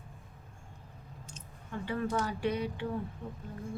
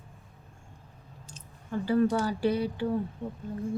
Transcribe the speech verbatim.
అడ్డం డేటు